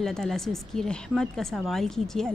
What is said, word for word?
अल्लाह ताला से उसकी रहमत का सवाल कीजिए।